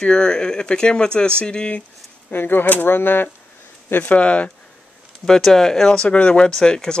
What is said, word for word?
If you're, if it came with a C D, then go ahead and run that. If, uh, but uh, and also go to the website because